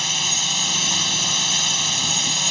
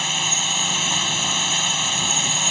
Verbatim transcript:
(no speech)